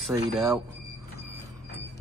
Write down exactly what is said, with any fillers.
Seed out.